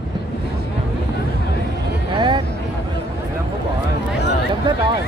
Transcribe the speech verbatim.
Hết mười lăm phút rồi. Chấm dứt rồi.